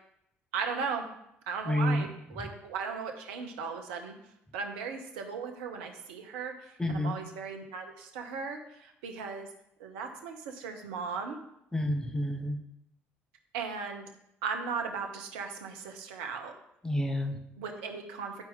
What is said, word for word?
I don't know. I don't know Right. why. Like, I don't know what changed all of a sudden, but I'm very civil with her when I see her, and I'm Mhm. always very nice to her because that's my sister's mom Mhm. and I'm not about to stress my sister out Yeah. with any confrontation